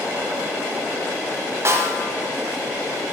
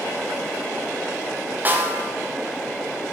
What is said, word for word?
(no speech)